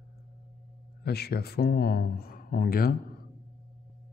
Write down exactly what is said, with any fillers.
Là, je suis à fond en, en gain.